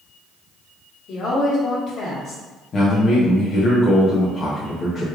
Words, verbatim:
Now then, wait and we hid her gold in the pocket of her dress.